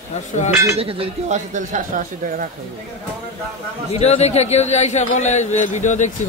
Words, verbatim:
video দেখে কেউ যে আইসা বলে ভিডিও দেখছি